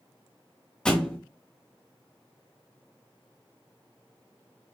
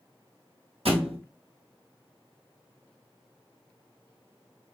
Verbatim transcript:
(no speech)